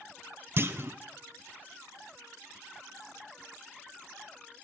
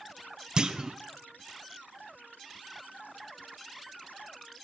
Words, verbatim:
(no speech)